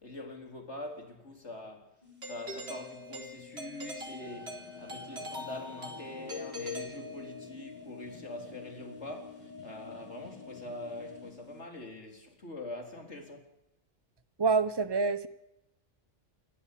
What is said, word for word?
élire le nouveau pape, et du coup ça, ça, ça parle du processus, et avec les scandales en interne, et les jeux politiques pour réussir à se faire élire ou pas. Euh, vraiment, je trouvais ça, je trouvais ça pas mal, et surtout euh, assez intéressant. Waouh, ça fait,